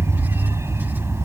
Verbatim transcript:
(no speech)